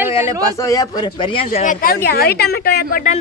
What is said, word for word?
Ya le pasó ya por experiencia. Ya, Claudia, ahorita me estoy acordando.